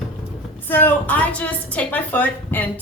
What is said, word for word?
So I just take my foot and